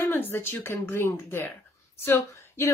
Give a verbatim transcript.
elements that you can bring there. So, you know,